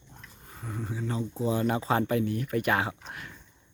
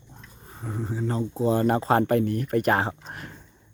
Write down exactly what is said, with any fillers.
น้องกลัวน้าควานไปหนีไปจ่าครับ